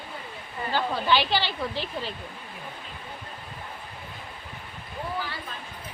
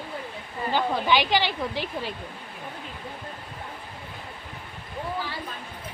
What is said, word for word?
দেখো ঢাইকা রাখো, দেখে রাখো।